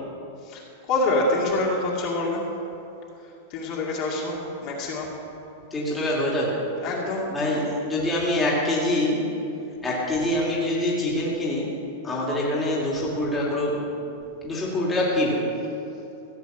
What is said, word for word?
কত টাকা? তিনশো টাকা খরচা পড়বে, তিনশো থেকে চারশো ম্যাক্সিমাম। তিনশো টাকা হয়ে যাবে একদম ভাই। যদি আমি এক কেজি এক কেজি আমি যদি চিকেন কিনি, আমাদের এখানে দুশো কুড়ি টাকা করে, দুশো কুড়ি টাকা কিলো।